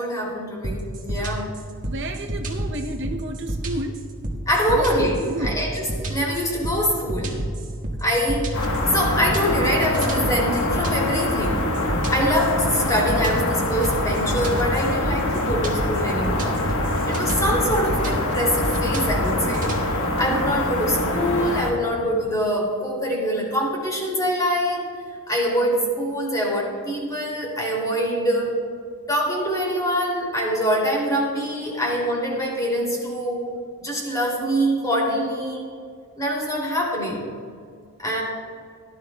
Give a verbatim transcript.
What happened to me? Yeah. Where did you go when you didn't go to school? At home only. I, I just never used to go to school. I so I told you, right? I was resenting from everything. I loved studying. I was this first bencher, but I didn't like to go to school anymore. It was some sort of depressive phase, I would say. I would not go to school. I would not go to the co-curricular competitions I like. I avoid schools. I avoid people. I avoid uh, talking to anyone. I was all time grumpy. I wanted my parents to just love me, coddle me. That was not happening. And